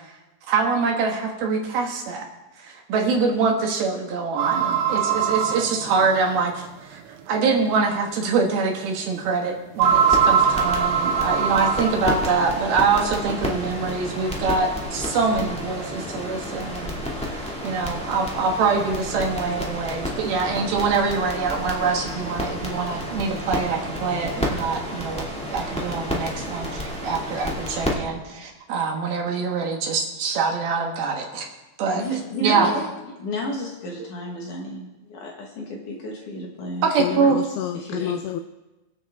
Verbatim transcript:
How am I going to have to recast that? But he would want the show to go on. It's, it's, it's, it's just hard. I'm like, I didn't want to have to do a dedication credit when it comes time. I, you know, I think about that, but I also think of the memories. We've got so many voices to listen. You know, I'll, I'll probably be the same way anyway. But yeah, Angel, whenever you're ready, I don't want to rush. If you want it, if you want me to play it, I can play it. If not, you know, I can do it on the next one after after check in. Um, whenever you're ready, just shout it out. I've got it. But yeah, now's as good a time as any. I, I think it'd be good for you to play. Okay, cool. Also, I'm also